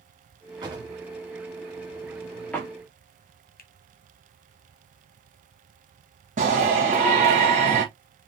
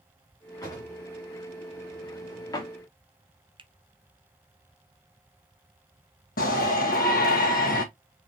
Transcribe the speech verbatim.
(no speech)